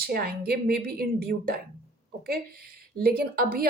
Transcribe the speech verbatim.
अच्छे आएँगे may be in due time, okay? लेकिन अभी